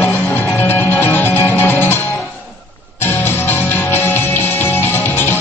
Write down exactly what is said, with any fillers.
(no speech)